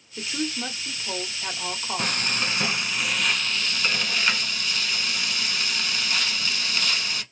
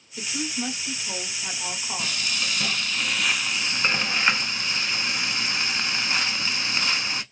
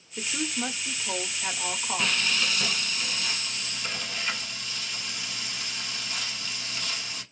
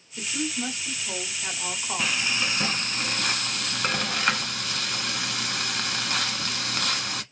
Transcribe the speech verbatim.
The truth must be told at all costs.